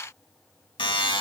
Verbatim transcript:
(no speech)